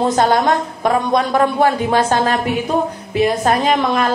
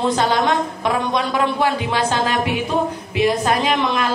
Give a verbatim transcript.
Ummu Salamah, perempuan-perempuan di masa Nabi itu biasanya mengalami